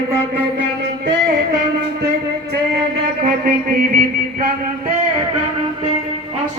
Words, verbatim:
কত কানতে কানতে দেখো পৃথিবীর প্রান্তে প্রান্তে